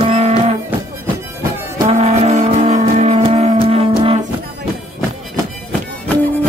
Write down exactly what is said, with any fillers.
(no speech)